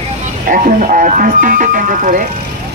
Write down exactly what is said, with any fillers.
এখন ফেস তিনটে কেন্দ্র করে